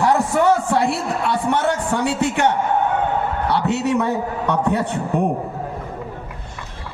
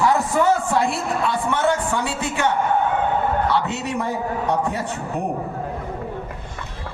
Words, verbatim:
हर्षो शहीद स्मारक समिति का अभी भी मैं अध्यक्ष हूँ।